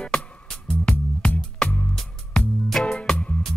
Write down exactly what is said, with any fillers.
(no speech)